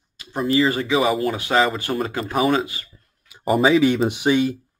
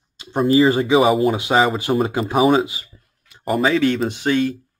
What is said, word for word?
from years ago. I want to salvage some of the components, or maybe even see